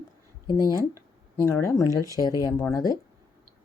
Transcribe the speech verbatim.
ഇന്ന് ഞാൻ നിങ്ങളുടെ മുന്നിൽ ഷെയർ ചെയ്യാൻ പോണത്